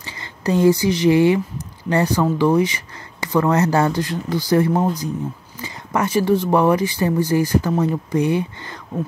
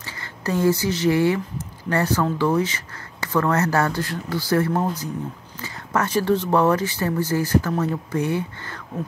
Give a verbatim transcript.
tem esse G, né? São dois que foram herdados do seu irmãozinho. Parte dos bores, temos esse tamanho P, um